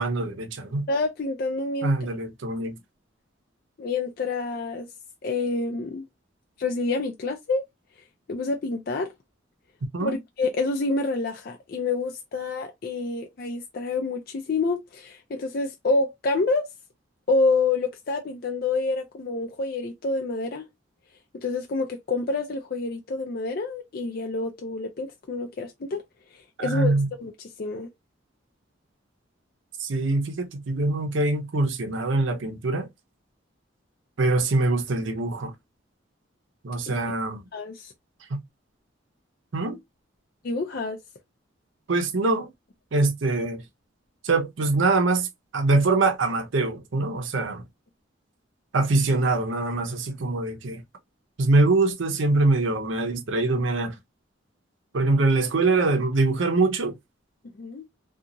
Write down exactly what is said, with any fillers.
Mano derecha, ¿no? Estaba pintando mientras, Ándale, tu muñeca. mientras em, recibía mi clase. Me puse a pintar Ujú. porque eso sí me relaja y me gusta y me distrae muchísimo. Entonces, o canvas o lo que estaba pintando hoy era como un joyerito de madera. Entonces, como que compras el joyerito de madera y ya luego tú le pintas como lo quieras pintar. Eso me Ah, gusta muchísimo. sí, fíjate que yo nunca he incursionado en la pintura, pero sí me gusta el dibujo. O sea, Dibujas. ¿mm? Dibujas. Pues no, este, o sea, pues nada más de forma amateur, ¿no? O sea, aficionado, nada más así como de que, pues me gusta, siempre medio me ha distraído, me ha, por ejemplo, en la escuela era de dibujar mucho Ujú.